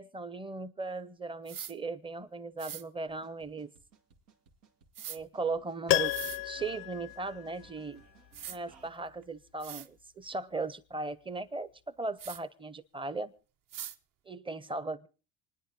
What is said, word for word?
são limpas, geralmente é bem organizado no verão, eles é, colocam um número X limitado, né, de, né, as barracas, eles falam os, os chapéus de praia aqui, né, que é tipo aquelas barraquinhas de palha, e tem salva